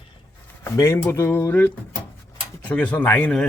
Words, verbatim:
메인보드를 쪽에서 나인을